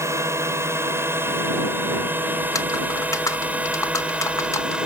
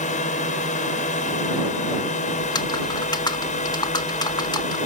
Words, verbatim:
(no speech)